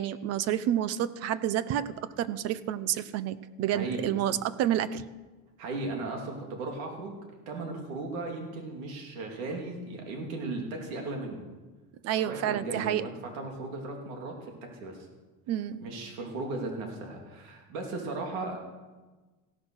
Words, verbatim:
يعني مصاريف المواصلات في حد ذاتها كانت اكتر مصاريف كنا بنصرفها هناك بجد، حقيقي. المواص اكتر من الاكل. حقيقي انا اصلا كنت بروح اخرج، تمن الخروجه يمكن مش غالي، يمكن التاكسي اغلى منه. ايوه حرفيا فعلا دي بجد والله حقيقة. دفعت تمن الخروجه ثلاث مرات في التاكسي بس، امم. مش في الخروجه ذات نفسها. بس صراحه